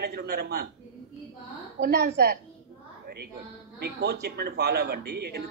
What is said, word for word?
Manager ఉన్నారమ్మా? ఉన్నాను sir. Very good. మీ coach చెప్పినట్టు ఫాలో అవ్వండి.